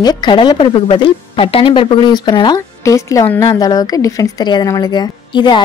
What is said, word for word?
இங்க கடலை பருப்புக்கு பதில் பட்டாணி பருப்பு கூட யூஸ் பண்ணலாம். டேஸ்ட்ல ஒன்றும் அந்த அளவுக்கு டிஃபரன்ஸ் தெரியாது நம்மளுக்கு. இதை